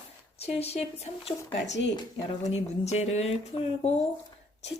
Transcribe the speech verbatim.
칠십삼 초까지 여러분이 문제를 풀고